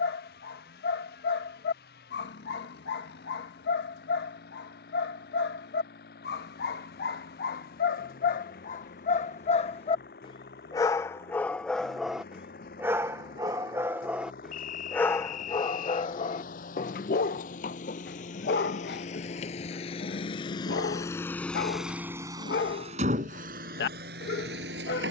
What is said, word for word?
(no speech)